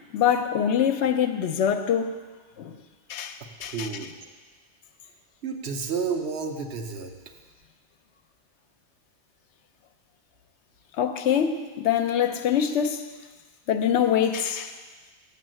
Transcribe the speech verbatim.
but only if I get dessert too. Approved. You deserve all the dessert. Okay, then let's finish this. The dinner waits.